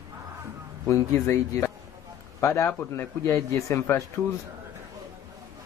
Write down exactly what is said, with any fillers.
uingize hii. Baada hapo tunakuja G S M Flash Tools.